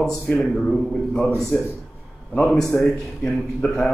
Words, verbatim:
Filling the room with mud and silt. Another mistake in the plan